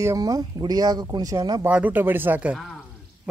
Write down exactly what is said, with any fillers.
ಅಮ್ಮ ಗುಡಿಯಾಗ ಕುಣಿಸ್ಯಾನ ಬಾಡೂಟ ಬಡಿಸಾಕ